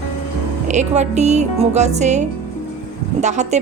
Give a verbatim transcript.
एक वाटी मुगाचे दहा ते